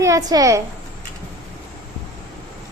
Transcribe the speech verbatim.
আছে